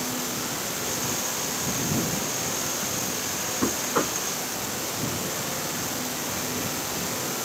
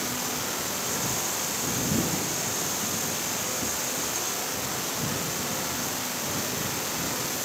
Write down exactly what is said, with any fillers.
(no speech)